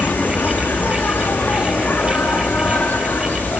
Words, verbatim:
(no speech)